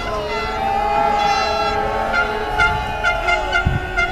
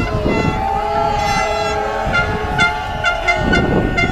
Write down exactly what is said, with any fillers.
(no speech)